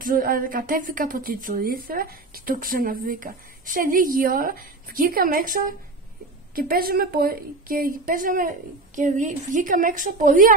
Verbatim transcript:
κατέβηκα από τη τζουρίθρα και το ξαναβρήκα. Σε λίγη ώρα βγήκαμε έξω και παίζαμε και, παίζαμε και βγήκαμε έξω πολύ